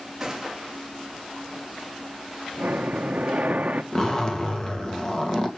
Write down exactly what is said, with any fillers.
(no speech)